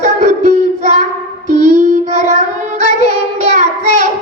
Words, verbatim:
समृद्धीचा तीन रंग झेंड्याचे